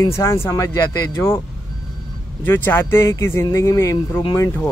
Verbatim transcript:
इंसान समझ जाते हैं जो जो चाहते हैं कि ज़िंदगी में इम्प्रूवमेंट हो।